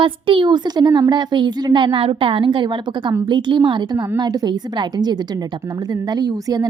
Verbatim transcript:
First യൂസിൽ തന്നെ നമ്മുടെ ഫേസിലുണ്ടായിരുന്ന ആ ഒരു ടാനും കരിവാളിപ്പൊക്കെ കംപ്ലീറ്റ്ലി മാറിയിട്ട് നന്നായിട്ട് ഫേസ് ബ്രൈറ്റൻ ചെയ്തിട്ടുണ്ട് കേട്ടോ. അപ്പോൾ നമ്മളിത് എന്തായാലും യൂസ് ചെയ്യാൻ